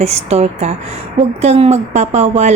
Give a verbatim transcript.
restore ka, huwag kang magpapawala